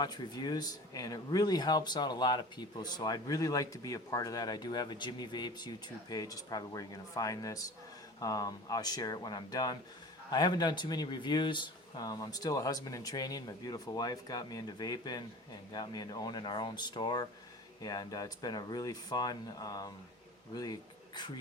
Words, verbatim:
watch reviews, and it really helps out a lot of people, so I'd really like to be a part of that. I do have a Jimmy Vapes YouTube page. It's probably where you're going to find this. Um, I'll share it when I'm done. I haven't done too many reviews. Um, I'm still a husband in training. My beautiful wife got me into vaping and got me into owning our own store, and uh, it's been a really fun, um, really creative